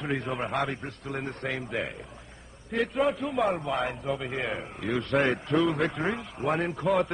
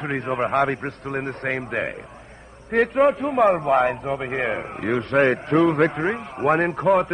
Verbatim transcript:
over Harvey Bristol in the same day. Pietro, two mulled wines over here. You say two victories? One in court